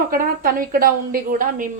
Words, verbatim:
అక్కడ తను ఇక్కడ ఉండి కూడా మేము